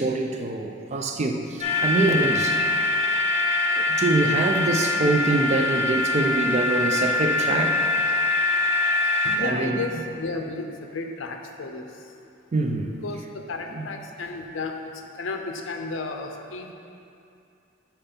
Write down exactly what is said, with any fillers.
story to ask you. I mean, to have this whole thing done, it- it's going to be done on a separate track. I Yeah, I mean, guess they are building separate tracks for this hmm. because the current tracks can ga- cannot withstand the speed